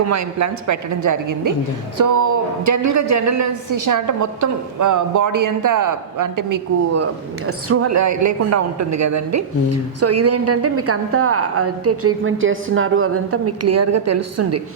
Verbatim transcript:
మా ఇంప్లాంట్స్ పెట్టడం జరిగింది. సో జనరల్గా జనరల్ అనెస్థీషియా అంటే మొత్తం బాడీ అంతా అంటే మీకు స్పృహ లేకుండా ఉంటుంది కదండి. సో ఇదేంటంటే మీకు అంతా అంటే ట్రీట్మెంట్ చేస్తున్నారు అదంతా మీకు క్లియర్గా తెలుస్తుంది.